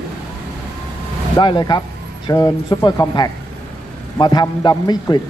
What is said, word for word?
ได้เลยครับเชิญซุปเปอร์คอมแพคมาทำดัมมี่กริด